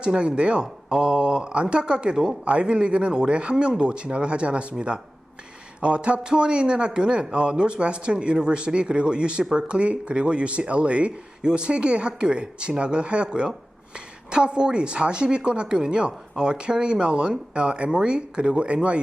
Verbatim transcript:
진학인데요. 어, 안타깝게도 아이비리그는 올해 한 명도 진학을 하지 않았습니다. 어, 탑 이십에 있는 학교는 어, Northwestern University, 그리고 유씨 Berkeley, 그리고 유씨 엘에이 이 세 개의 학교에 진학을 하였고요. 탑 사십, 사십 위권 학교는요, 어, Carnegie Mellon, 어, Emory, 그리고 엔와이유